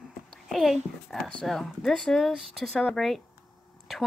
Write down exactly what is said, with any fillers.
Hey, hey. Uh, so this is to celebrate